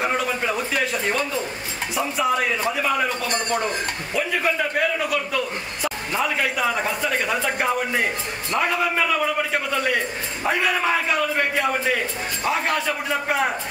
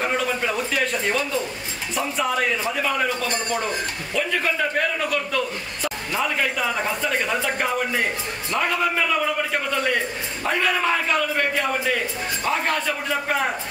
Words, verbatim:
ಕನ್ನಡ ಪಂಪಿನ ಉದ್ದೇಶದ ಒಂದು ಸಂಸಾರ ಮದಿಮಾನ ರೂಪವನ್ನು ಕೊಡು ಹೊಂಜಿಕೊಂಡ ಬೇರನ್ನು ಕೊಟ್ಟು ನಾಲ್ಕೈತಾನ ಕಸ್ತರಿಗೆ ತಲೆತಗ್ಗಾವನ್ನೇ ನಾಗಬೆಮ್ಮೆರ ಒಡಬಡಿಕೆ ಬದಲೇ ಐವೇರ ಮಾಯಕಾಲದ ಭೇಟಿಯಾವನ್ನೇ ಆಕಾಶ ಮುಟ್ಟಿದಪ್ಪ